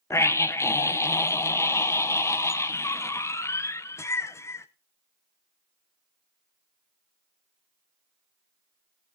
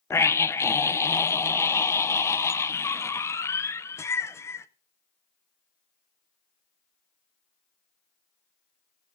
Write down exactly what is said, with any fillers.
(no speech)